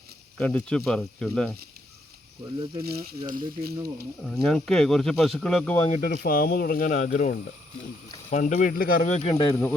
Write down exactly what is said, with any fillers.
കടിച്ചു പറിക്കും അല്ലേ? കൊല്ലത്തിന് രണ്ട് ടീമിന് പോകണം. ഞങ്ങൾക്ക് കുറച്ച് പശുക്കളൊക്കെ വാങ്ങിയിട്ടൊരു ഫാം തുടങ്ങാൻ ആഗ്രഹമുണ്ട്. പണ്ട് വീട്ടിൽ കറവയൊക്കെ ഉണ്ടായിരുന്നു.